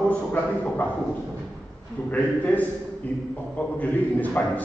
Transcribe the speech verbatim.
Sócrates toca justo. Tu creyentes y obligin España.